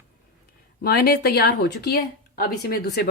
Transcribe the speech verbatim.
मायोनेज तैयार हो चुकी है। अब इसे मैं दूसरे